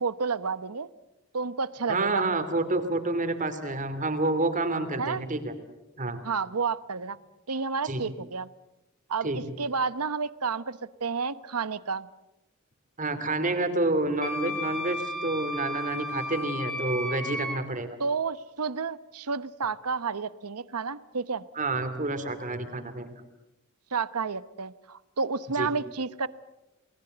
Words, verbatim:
Photo लगवा देंगे तो उनको अच्छा हाँ लगेगा। हाँ, फोटो फोटो मेरे पास है, हम हम वो वो काम हम कर है देंगे, ना? ठीक है। हाँ हाँ वो आप कर देना। तो ये हमारा केक हो जी, गया। अब ठीक इसके है। बाद ना हम एक काम कर सकते हैं खाने का। हाँ, खाने का तो नॉनवेज नॉनवेज तो नाना नानी खाते नहीं है, तो वेज ही रखना पड़ेगा। तो शुद्ध शुद्ध शाकाहारी रखेंगे खाना, ठीक है। हाँ, पूरा शाकाहारी खाना रहेगा। शाकाहारी रखते हैं। तो उसमें जी। हम एक चीज कर